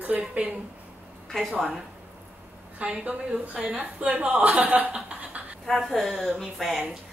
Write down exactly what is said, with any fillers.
เคยเป็นใครสอนนะใครก็ไม่รู้ใครนะเพื่อนพ่อถ้าเธอมีแฟน